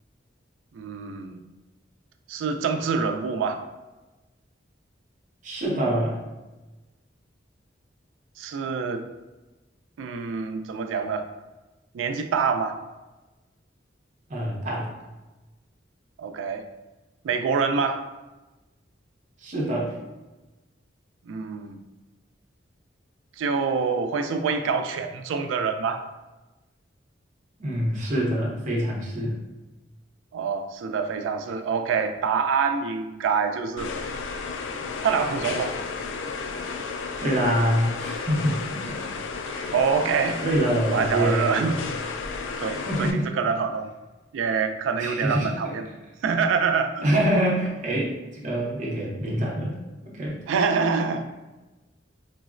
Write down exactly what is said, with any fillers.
嗯，是政治人物吗？是的。是，嗯，怎么讲呢？年纪大吗嗯，大。？OK，美国人吗？是的。嗯，就会是位高权重的人吗？嗯，是的，非常是。哦，是的，非常是 OK。答案应该就是特朗普总统。对啦。对 OK，了，我讲的，耶。对，最近这个人好像也可能有点让人讨厌。哎，这个有点敏感了。OK。